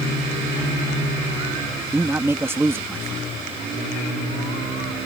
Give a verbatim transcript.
Do not make us lose it, my friend.